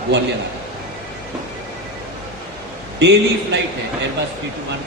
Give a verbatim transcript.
Gwalior daily flight है Airbus three to one